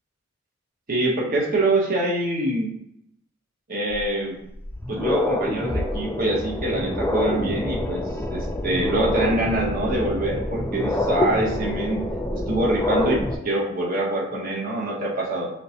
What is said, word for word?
Sí, porque es que luego sí hay, eh, pues luego compañeros de equipo y así que la neta juegan bien y pues este, luego te dan ganas, ¿no? De volver porque dices, ah, ese men estuvo rifando y pues quiero volver a jugar con él, ¿no? ¿No te ha pasado?